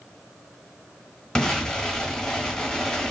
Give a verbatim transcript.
(no speech)